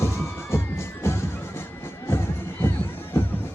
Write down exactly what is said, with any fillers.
(no speech)